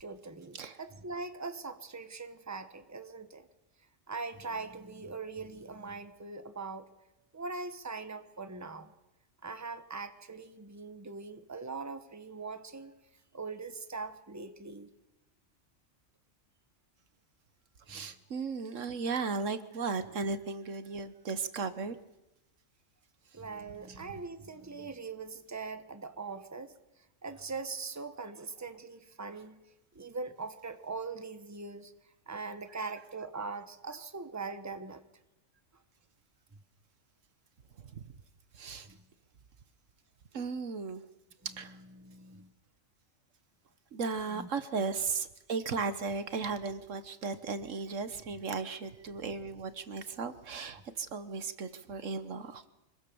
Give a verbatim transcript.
Totally. It's like a subscription fatigue, isn't it? I try to be a really uh, mindful about what I sign up for now. I have actually been doing a lot of rewatching older stuff lately. Mm, oh yeah, like what? Anything good you've discovered? Well, I recently revisited The Office. It's just so consistently funny, even after all these years, and the character arcs are so well developed. Mm, The Office, a classic. I haven't watched that in ages. Maybe I should do a rewatch myself. It's always good for a laugh.